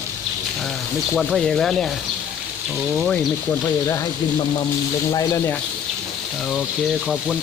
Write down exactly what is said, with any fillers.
อ่าไม่ควรพระเอกแล้วเนี่ยโอ้ยไม่ควรพระเอกแล้วให้กินมัมมัมลงไลน์แล้วเนี่ยโอเคขอบคุณ